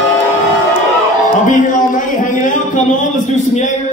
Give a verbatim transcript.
I'll be here all night hanging out. Come on, let's do some Jaeger.